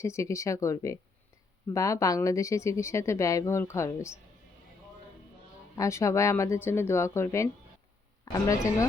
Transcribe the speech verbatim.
চিকিৎসা করবে, বা বাংলাদেশে চিকিৎসা তো ব্যয়বহুল খরচ। আর সবাই আমাদের জন্য দোয়া করবেন, আমরা যেন